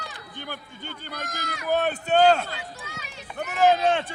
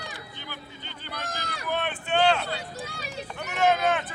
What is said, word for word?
Діма, іди, Діма, іди, не бойся! Забирай м'яч!